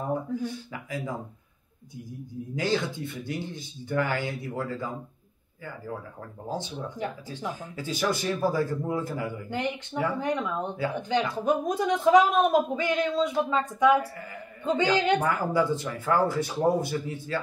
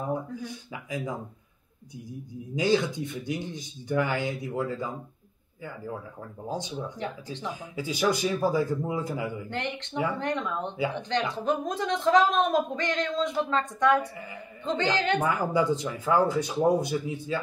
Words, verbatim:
Mm-hmm. Nou, en dan die, die, die negatieve dingetjes, die draaien, die worden dan, ja, die worden gewoon in balans gebracht. Ja, het, is, snap hem. Het is zo simpel dat ik het moeilijk kan uitdrukken. Nee, ik snap ja? hem helemaal. Het, ja. het werkt ja. We moeten het gewoon allemaal proberen, jongens. Wat maakt het uit? Proberen ja, het. Maar omdat het zo eenvoudig is, geloven ze het niet. Ja.